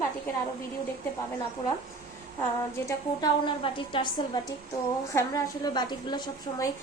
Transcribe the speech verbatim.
বাটিকের আরও ভিডিও দেখতে পাবেন আপুরা, যেটা কোটা ওনার বাটিক, টার্সেল বাটিক। তো আমরা আসলে বাটিকগুলো সবসময়